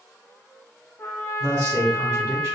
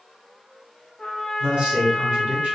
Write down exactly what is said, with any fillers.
Thus a contradiction